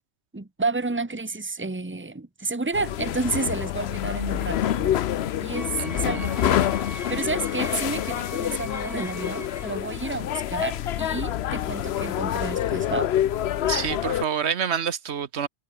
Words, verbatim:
va a haber una crisis eh, de seguridad, entonces se les va a olvidar el ahorrar. Y es, es algo complicado. Pero ¿sabes qué? Dime que te quedes hablando en el avión, lo voy a ir a buscar y te cuento qué encontré después, ¿va? Sí, por favor, ahí me mandas tu, tu